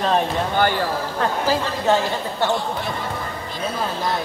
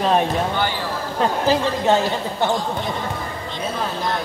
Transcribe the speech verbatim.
Gaya. Gaya. Gaya. Tawag ko pa lang. Yan na,